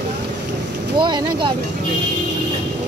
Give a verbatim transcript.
वो है ना गाड़ी।